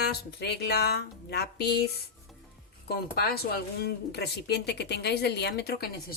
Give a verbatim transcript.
regla, lápiz, compás o algún recipiente que tengáis del diámetro que necesitéis.